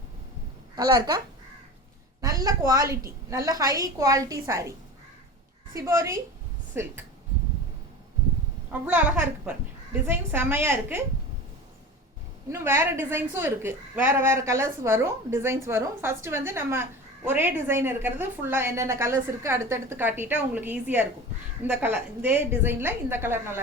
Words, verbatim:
நல்லா இருக்கா? நல்ல குவாலிட்டி, நல்ல high quality sari, shibori silk. அவ்வளோ அழகாக இருக்குது பாருங்கள், டிசைன் செமையாக இருக்குது. இன்னும் வேறு டிசைன்ஸும் இருக்குது, வேறு வேறு கலர்ஸ் வரும், டிசைன்ஸ் வரும். ஃபஸ்ட்டு வந்து நம்ம ஒரே டிசைன் இருக்கிறது ஃபுல்லாக என்னென்ன கலர்ஸ் இருக்குது அடுத்தடுத்து காட்டிட்டா உங்களுக்கு ஈஸியாக இருக்கும். இந்த கலர், இதே டிசைனில் இந்த கலர் நல்லா